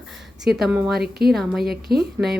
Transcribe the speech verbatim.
సీతమ్మ వారికి రామయ్యకి నైవేద్యం